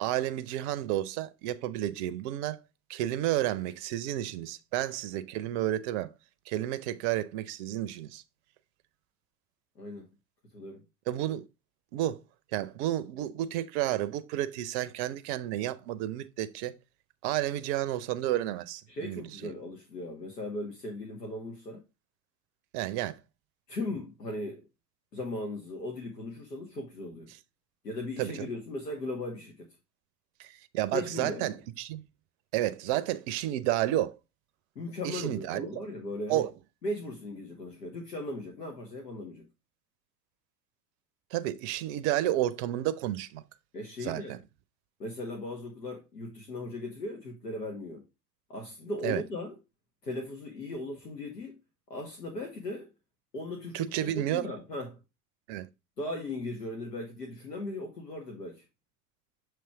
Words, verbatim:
alemi cihan da olsa yapabileceğim. Bunlar kelime öğrenmek sizin işiniz. Ben size kelime öğretemem. Kelime tekrar etmek sizin işiniz. Aynen. Katılıyorum. E bunu bu yani bu, bu bu tekrarı, bu pratiği sen kendi kendine yapmadığın müddetçe alemi cihan olsan da öğrenemezsin Şey çok İngilizceyi. güzel alışılıyor abi. Mesela böyle bir sevgilin falan olursa Yani yani. tüm hani zamanınızı o dili konuşursanız çok güzel oluyor. Ya da bir Tabii işe canım. giriyorsun mesela global bir şirket. Ya bak Tek bir dil. zaten işin evet zaten işin ideali o. Mükemmel İşin oluyor. ideali Ama o. var ya böyle hani O mecbursun İngilizce konuşmaya. Türkçe anlamayacak. Ne yaparsa yap anlamayacak. tabii işin ideali ortamında konuşmak Ya şeyi de zaten. mesela bazı okullar yurt dışından hoca getiriyor ya Türklere vermiyor. Aslında onu Evet. da telaffuzu iyi olsun diye değil. Aslında belki de onunla Türkçe Türkçe konuşabilir bilmiyor. ha. Heh, Evet. daha iyi İngilizce öğrenir belki diye düşünen bir okul vardır belki.